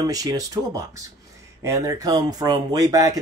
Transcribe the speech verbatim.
Machinist Toolbox. And they come from way back in